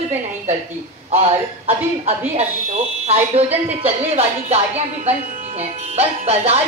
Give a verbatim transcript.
में नहीं करती। और अभी अभी अभी तो हाइड्रोजन से चलने वाली गाड़ियां भी बन चुकी हैं, बस बाजार